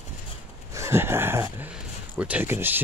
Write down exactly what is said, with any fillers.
We're taking a shit.